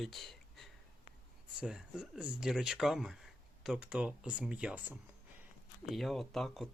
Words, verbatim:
Це з дірочками, тобто з м'ясом. І я отак от